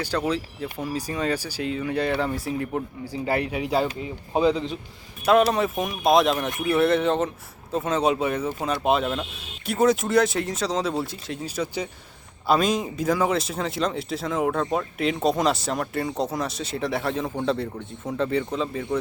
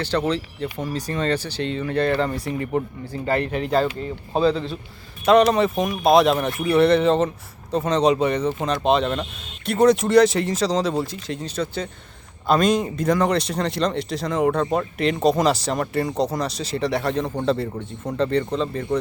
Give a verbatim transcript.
চেষ্টা করি যে ফোন মিসিং হয়ে গেছে, সেই অনুযায়ী একটা মিসিং রিপোর্ট, মিসিং ডায়েরি টায়েরি যাই হোক হবে হয়তো কিছু। তারপর বললাম ওই ফোন পাওয়া যাবে না, চুরি হয়ে গেছে যখন তো ফোনের গল্প হয়ে গেছে, ফোন আর পাওয়া যাবে না। কী করে চুরি হয় সেই জিনিসটা তোমাদের বলছি। সেই জিনিসটা হচ্ছে আমি বিধাননগর স্টেশনে ছিলাম, স্টেশনে ওঠার পর ট্রেন কখন আসছে, আমার ট্রেন কখন আসছে সেটা দেখার জন্য ফোনটা বের করেছি। ফোনটা বের করলাম, বের করে